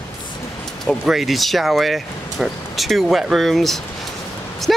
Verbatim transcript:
Upgraded shower, got two wet rooms.